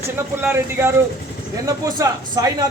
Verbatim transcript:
చిన్నపుల్లారెడ్డి గారు, వెన్నపూస సాయినాథ్